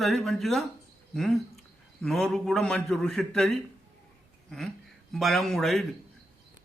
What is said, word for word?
వస్తుంది మంచిగా, నోరు కూడా మంచి రుచి ఇస్తుంది, బలం కూడా ఇది.